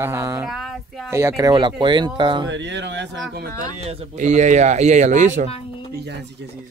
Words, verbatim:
Ajá. Gracias. Ella creó la cuenta. Sugirieron eso en el comentario y ella se puso. Y ella, y ella lo hizo. Y ya sí que sí.